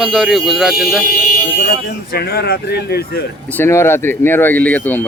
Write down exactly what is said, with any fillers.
ಬಂದವ್ರಿ ಗುಜರಾತಿಂದ ಗುಜರಾತಿಂದ ಶನಿವಾರ ರಾತ್ರಿ ಇಲ್ಲಿ ಇಳಿಸಿವ್ರಿ. ಶನಿವಾರ ರಾತ್ರಿ ನೇರವಾಗಿ ಇಲ್ಲಿಗೆ ತಗೊಂಡ್